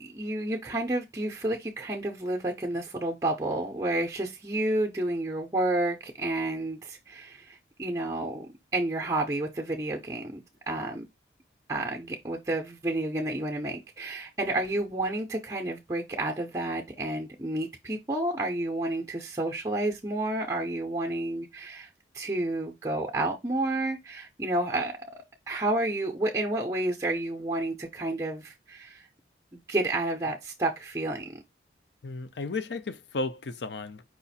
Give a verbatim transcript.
you you kind of do you feel like you kind of live like in this little bubble where it's just you doing your work and you know and your hobby with the video game um uh with the video game that you want to make? And are you wanting to kind of break out of that and meet people? Are you wanting to socialize more? Are you wanting to go out more? You know, uh, how are you what in what ways are you wanting to kind of get out of that stuck feeling? Mm, I wish I could focus on